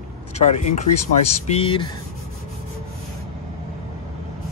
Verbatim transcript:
to try to increase my speed.